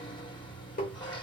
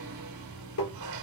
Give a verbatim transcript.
(no speech)